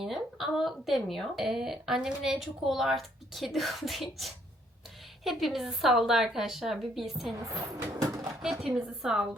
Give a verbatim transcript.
ama demiyor. Ee, annemin en çok oğlu artık bir kedi olduğu için hepimizi saldı arkadaşlar, bir bilseniz. Hepimizi saldı.